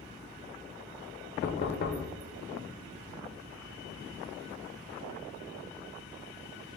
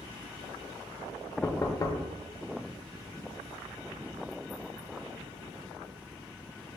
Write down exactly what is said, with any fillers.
(no speech)